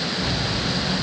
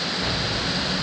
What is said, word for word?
(no speech)